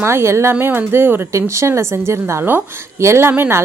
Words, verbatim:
எல்லாமே வந்து ஒரு டென்ஷனில் செஞ்சுருந்தாலும் எல்லாமே நல்ல